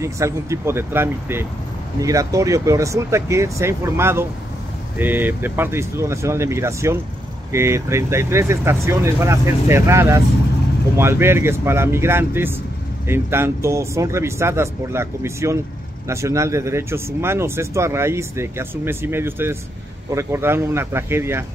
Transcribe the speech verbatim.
tiene que ser algún tipo de trámite migratorio, pero resulta que se ha informado eh, de parte del Instituto Nacional de Migración que treinta y tres estaciones van a ser cerradas como albergues para migrantes, en tanto son revisadas por la Comisión Nacional de Derechos Humanos. Esto a raíz de que hace un mes y medio, ustedes lo recordarán, una tragedia